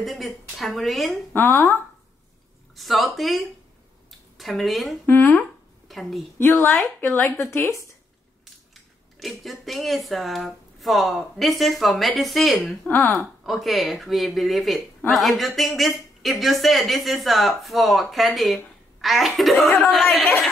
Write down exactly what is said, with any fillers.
A little bit tamarind. Uh? Salty. Tamarind. Hmm? Candy. You like? You like the taste? If you think it's uh, for... This is for medicine. Uh. Okay, we believe it. But uh-uh. if you think this... If you say this is uh, for candy, I don't, you don't like it.